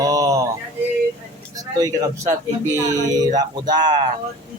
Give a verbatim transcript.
Oh. Stoy kakabsat iti lakoda.